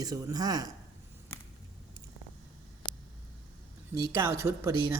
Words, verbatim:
ศูนย์ห้ามีเก้าชุดพอดีนะ